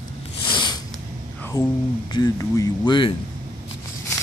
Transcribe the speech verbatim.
Who did we win?